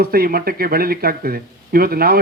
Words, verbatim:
ವ್ಯವಸ್ಥೆ ಈ ಮಟ್ಟಕ್ಕೆ ಬೆಳೀಲಿಕ್ಕಾಗ್ತದೆ. ಇವತ್ತು ನಾವು